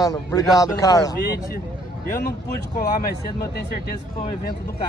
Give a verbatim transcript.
Obrigado, Obrigado Carla. Convite. Eu não pude colar mais cedo, mas eu tenho certeza que foi o evento do cara.